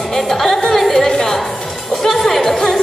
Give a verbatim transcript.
えっと改めてなんかお母さんへの感謝